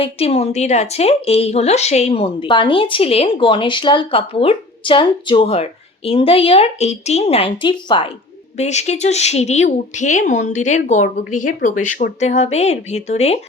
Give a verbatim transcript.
একটি মন্দির আছে, এই হলো সেই মন্দির। বানিয়েছিলেন গণেশলাল কাপুর চাঁদ জোহর in the year eighteen ninety five. বেশ কিছু সিঁড়ি উঠে মন্দিরের গর্ভগৃহে প্রবেশ করতে হবে। এর ভেতরে